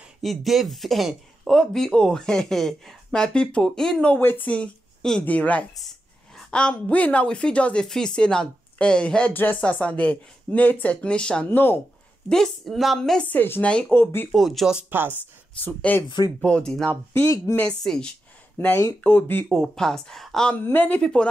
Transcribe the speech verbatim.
e dey O B O my people, he know wetin in the right. And we now we fit just dey feel say na uh, hairdressers and the nail technician. No, this na message na O B O just pass to everybody. Now big message na O B O pass, and many people now